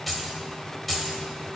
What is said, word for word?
(no speech)